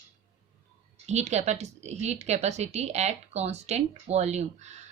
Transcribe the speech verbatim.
heat capacity heat capacity at constant volume.